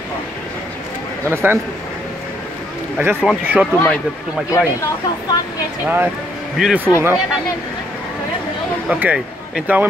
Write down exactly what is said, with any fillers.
You understand? I just want to show to my to my client. Ah, beautiful, no? Ok, então